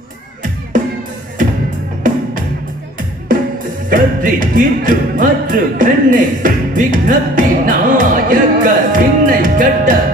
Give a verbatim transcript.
கற்றி தீட்டு மாற்று கண்ணே விக்னத்தி நாயக விண்ணை கட்ட